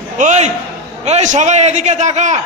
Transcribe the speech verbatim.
ওই ওই সবাই এদিকে তাকা।